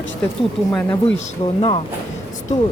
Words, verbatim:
Бачите, тут у мене вийшло на сто